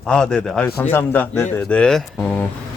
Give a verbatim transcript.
아, 네네. 아유, 감사합니다. 예. 네네네. 어.